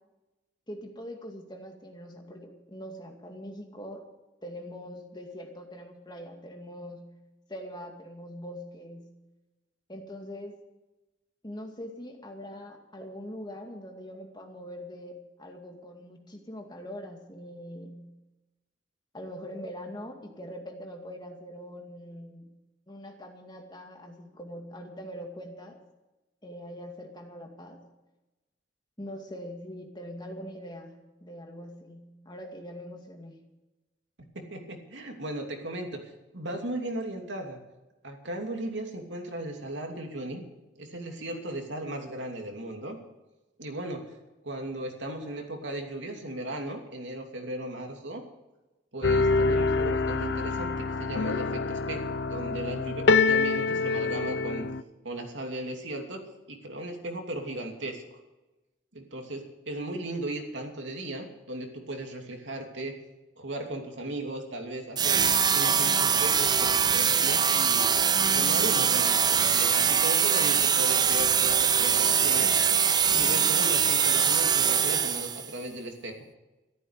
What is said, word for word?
qué tipo de ecosistemas tienen, o sea, porque no sé, acá en México tenemos desierto, tenemos playa, tenemos selva, tenemos bosques. Entonces, no sé si habrá algún lugar en donde yo me pueda mover de algo con muchísimo calor, así a lo mejor en verano, y que de repente me pueda ir a hacer un, una caminata, así como ahorita me lo cuentas, eh, allá cercano a La Paz. No sé si te venga alguna idea de algo así, ahora que ya me emocioné. Bueno, te comento, vas muy bien orientada. Acá en Bolivia se encuentra el Salar de Uyuni, es el desierto de sal más grande del mundo. Y bueno, cuando estamos en época de lluvias, en verano, enero, febrero, marzo, pues tenemos algo bastante interesante que se llama el efecto espejo, donde la lluvia justamente se amalgama con, con la sal del desierto y crea un espejo pero gigantesco. Entonces es muy lindo ir tanto de día, donde tú puedes reflejarte, jugar con tus amigos, tal vez hacer imágenes espejos con fotografías y, y tomar unas buenas fotografías. Y por otro también se puede ver las reflexiones y ver cómo la gente, los niños se reflejan a a través del espejo.